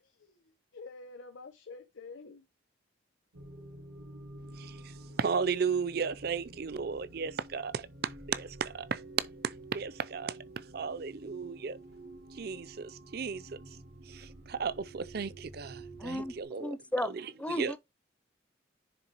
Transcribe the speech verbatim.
Hallelujah. Thank you, Lord. Yes, God. Yes, God. Yes, God. Hallelujah. Jesus, Jesus. Powerful. Thank you, God. Thank you, Lord. Hallelujah.